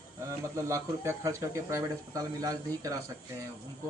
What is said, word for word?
आ, मतलब लाखों रुपया खर्च करके प्राइवेट अस्पताल में इलाज नहीं करा सकते हैं। उनको